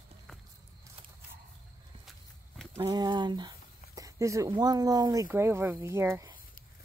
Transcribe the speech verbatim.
And there's one lonely grave over here.